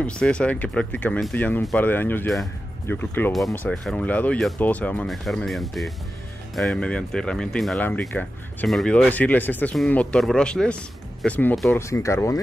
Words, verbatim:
Ustedes saben que prácticamente ya en un par de años ya yo creo que lo vamos a dejar a un lado y ya todo se va a manejar mediante, eh, mediante herramienta inalámbrica. Se me olvidó decirles, este es un motor brushless, es un motor sin carbones.